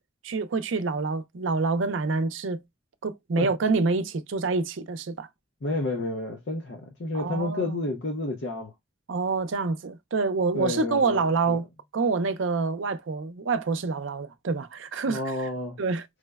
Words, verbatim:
去会去姥姥姥姥跟奶奶是跟没有跟你们一起住在一起的是吧？没有没有没有没有分开了，就是他们各自哦有各自的家嘛。哦，这样子，对，我我对是跟我姥对对，姥跟我那个外婆，外婆是姥姥的，对吧？哦，对，